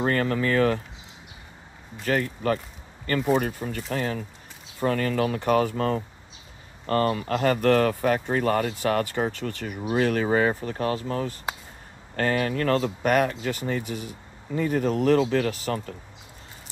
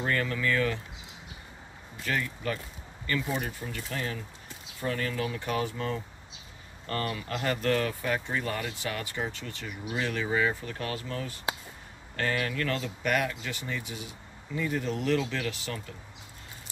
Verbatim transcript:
Rim Mamiya J, like imported from Japan, front end on the Cosmo. Um, I have the factory lighted side skirts, which is really rare for the Cosmos. And you know, the back just needs needed a little bit of something.